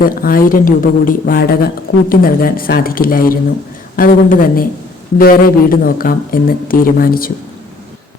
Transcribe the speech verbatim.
ആയിരം രൂപ കൂടി വാടക കൂട്ടി നൽകാൻ സാധിക്കില്ലായിരുന്നു. അതുകൊണ്ട് തന്നെ വേറെ വീട് നോക്കാം എന്ന് തീരുമാനിച്ചു.